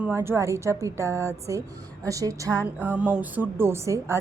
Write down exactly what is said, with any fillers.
किंवा ज्वारीच्या पिठाचे असे छान मऊसूत डोसे